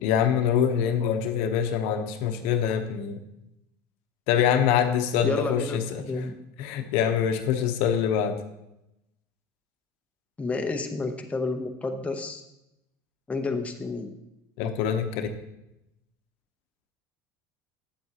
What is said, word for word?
يا عم نروح الهند ونشوف يا باشا، ما عنديش مشكلة يا ابني. طب يا عم عدي السؤال ده، يلا خش بينا نروح اسأل. الهند. يا عم مش خش السؤال اللي بعده. ما اسم الكتاب المقدس عند المسلمين؟ القرآن الكريم.